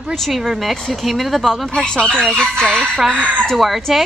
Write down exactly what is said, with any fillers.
Retriever mix who came into the Baldwin Park shelter as a stray from Duarte.